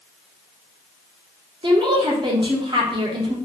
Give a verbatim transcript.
There may have been two happier and